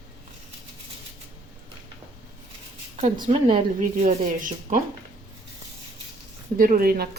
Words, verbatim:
كنتمنى هذا الفيديو هذا يعجبكم. ديروا لينا